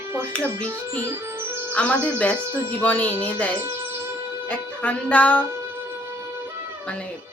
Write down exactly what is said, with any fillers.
পশলা বৃষ্টি আমাদের ব্যস্ত জীবনে এনে দেয় এক ঠান্ডা, মানে